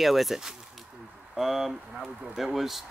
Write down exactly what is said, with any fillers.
Is it? Um, it was